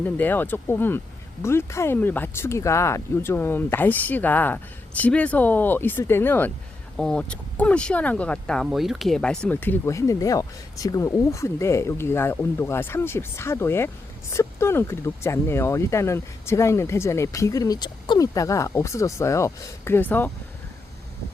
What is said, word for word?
있는데요. 조금 물 타임을 맞추기가 요즘 날씨가 집에서 있을 때는 어, 조금은 시원한 것 같다 뭐 이렇게 말씀을 드리고 했는데요. 지금 오후인데 여기가 온도가 삼십사 도에 습도는 그리 높지 않네요. 일단은 제가 있는 대전에 비구름이 조금 있다가 없어졌어요. 그래서